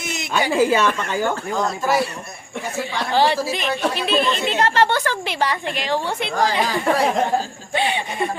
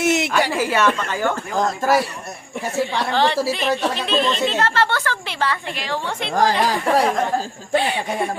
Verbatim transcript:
Ay, nahiya pa kayo? Oh, Troy, kasi parang gusto ni Troy. Hindi, hindi ka pa busog, di ba? Sige, ubusin mo na.